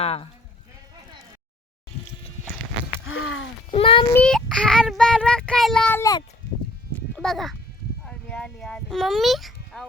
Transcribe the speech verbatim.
Mummy हरभरा खायला आल्यात बघा. आली आली आली मम्मी.